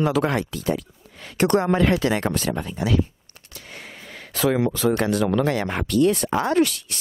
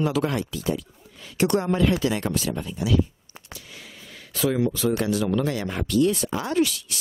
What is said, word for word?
などが入っていたり、曲はあんまり入ってないかもしれませんがね。そういう、そういう感じのものがヤマハ ピーエスアールシー